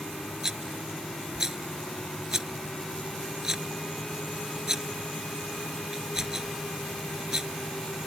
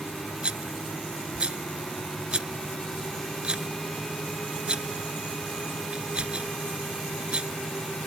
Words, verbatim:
(no speech)